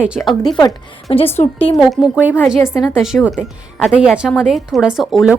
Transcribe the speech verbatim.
याची अगदी फट म्हणजे सुट्टी मोकमोकळी भाजी असते ना तशी होते. आता याच्यामध्ये थोडंसं ओलं